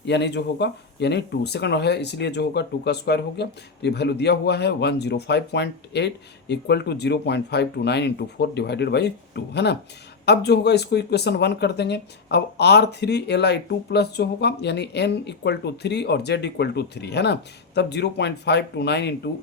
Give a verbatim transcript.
यानी जो होगा यानी टू, सेकंड है इसलिए जो होगा टू का स्क्वायर हो गया। तो ये वैल्यू दिया हुआ है one zero five point eight equal to zero point five to nine into four divided by two, है ना। अब जो होगा इसको इक्वेशन वन कर देंगे। अब are three L I two plus जो होगा यानी एन इक्वल टू थ्री और जेड इक्वल टू थ्री, है ना। तब zero point five to nine into